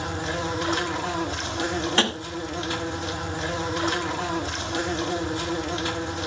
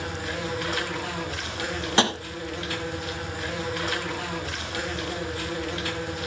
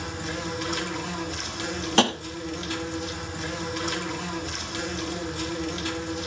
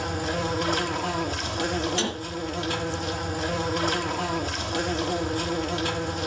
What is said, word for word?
(no speech)